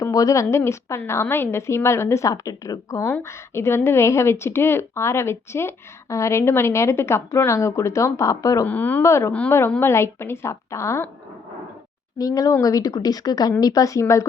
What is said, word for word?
வைக்கும்போது வந்து மிஸ் பண்ணாமல் இந்த சீம்பால் வந்து சாப்பிட்டுட்ருக்கோம். இது வந்து வேக வச்சுட்டு ஆற வச்சு ரெண்டு மணி நேரத்துக்கு அப்புறம் நாங்கள் கொடுத்தோம். பாப்பா ரொம்ப ரொம்ப ரொம்ப லைக் பண்ணி சாப்பிட்டா. நீங்களும் உங்கள் வீட்டு குட்டீஸ்க்கு கண்டிப்பாக சீம்பால்